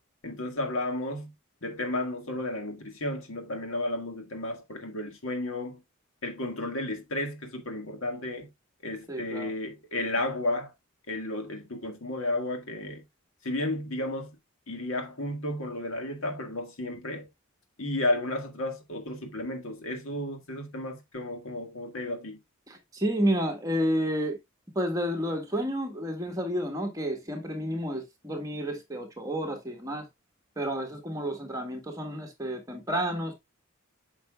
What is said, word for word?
Entonces hablábamos de temas no solo de la nutrición, sino también hablamos de temas, por ejemplo, el sueño, el control del estrés, que es súper importante, Sí, claro. este, el agua, el, el, tu consumo de agua, que si bien, digamos, iría junto con lo de la dieta, pero no siempre, y algunas otras, otros suplementos. Esos, esos temas, ¿cómo, cómo, cómo te ha ido a ti? Sí, mira, eh, pues de lo del sueño es bien sabido, ¿no? Que siempre mínimo es dormir este, ocho horas y demás, pero a veces como los entrenamientos son este, tempranos,